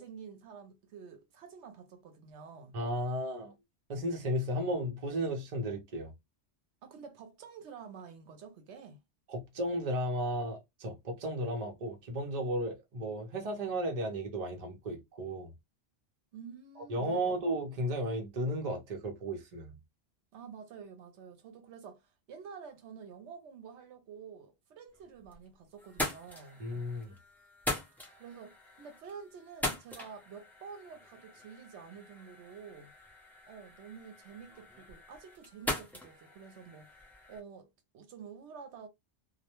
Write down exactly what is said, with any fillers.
생긴 사람 그 사진만 봤었거든요. 아, 진짜 재밌어요. 한번 보시는 거 추천드릴게요. 아, 근데 법정 드라마인 거죠, 그게? 법정 드라마, 저 법정 드라마고, 기본적으로 뭐 회사 생활에 대한 얘기도 많이 담고 있고, 어, 음, 네네. 영어도 굉장히 많이 느는 것 같아요. 그걸 보고 있으면. 아, 맞아요, 맞아요. 저도 그래서 옛날에 저는 영어 공부하려고 프렌즈를 많이 봤었거든요. 음, 그래서 근데 프렌즈는 제가 몇 번을 봐도 질리지 않을 정도로 어, 너무 재밌게 보고 아직도 재밌게 보고 있어요. 그래서 뭐 어, 좀 우울하다